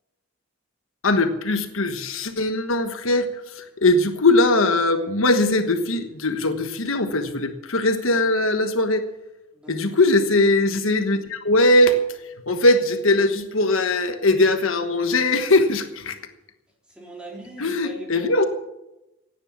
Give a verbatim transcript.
Ah, mais plus que gênant, frère. Et du coup, là, euh, moi, j'essaie de, fi- de, genre de filer, en fait. Je voulais plus rester à la, la soirée. Et du coup, j'essaie, j'essayais de lui dire, ouais, en fait, j'étais là juste pour euh, aider à faire à manger. C'est mon ami, je vais aller Et voir. lui,